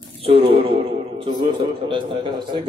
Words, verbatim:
Suruh, suruh sampai setengah